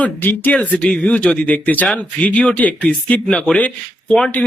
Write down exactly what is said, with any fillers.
details review যদি দেখতে চান ভিডিওটি একটু স্কিপ না করে কন্টিনিউ